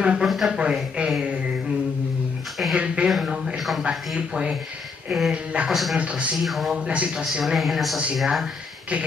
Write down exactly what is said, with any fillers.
Me aporta pues eh, es el vernos, el compartir pues eh, las cosas de nuestros hijos, las situaciones en la sociedad,